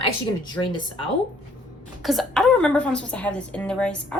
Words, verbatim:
I'm actually gonna drain this out because I don't remember if I'm supposed to have this in the rice. I